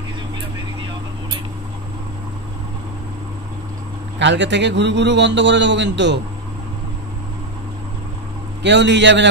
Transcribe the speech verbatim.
কালকে থেকে ঘুরু ঘুরু বন্ধ করে দেবো, কিন্তু কেউ নিয়ে যাবে না।